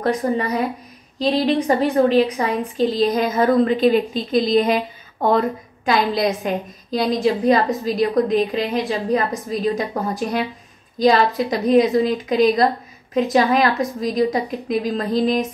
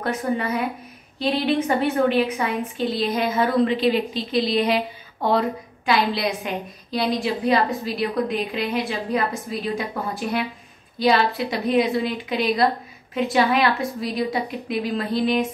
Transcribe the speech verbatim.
कर सुनना है। ये रीडिंग सभी ज़ोडिएक साइंस के लिए है, हर उम्र के व्यक्ति के लिए है और टाइमलेस है। यानी जब भी आप इस वीडियो को देख रहे हैं, जब भी आप इस वीडियो तक पहुंचे हैं, यह आपसे तभी रेजोनेट करेगा। फिर चाहे आप इस वीडियो तक कितने भी महीने